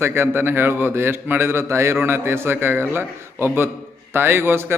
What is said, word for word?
ಅಂತಲೇ ಹೇಳ್ಬೋದು. ಎಷ್ಟು ಮಾಡಿದ್ರು ತಾಯಿ ಋಣ ತೀರ್ಸೋಕ್ಕಾಗಲ್ಲ. ಒಬ್ಬ ತಾಯಿಗೋಸ್ಕರ